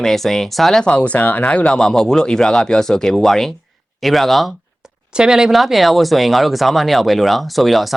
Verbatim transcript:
မယ်ဆိုရင်ဆာလက်ဖာဂူဆန်အနားယူလာမှာမဟုတ်ဘူးလို့အီဗရာကပြောဆိုခဲ့ပူပါတယ်။အီဗရာကချန်ပီယံလိဂ်ဖလားပြန်ရဖို့ဆိုရင်ငါတို့ကစားမနှစ်ယောက်ပဲလို့တော့ဆိုပြီးတော့